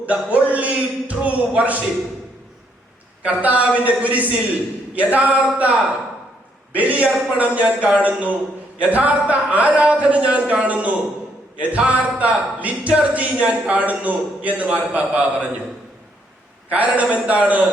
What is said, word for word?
the only true worship. കർത്താവിന്റെ കുരിശിൽ യഥാർത്ഥ ബലിയർപ്പണം ഞാൻ കാണുന്നു, യഥാർത്ഥ ആരാധന ഞാൻ കാണുന്നു, യഥാർത്ഥ ലിറ്റർജി ഞാൻ കാണുന്നു എന്ന് മാർപ്പാപ്പ പറഞ്ഞു. കാരണം എന്താണ്?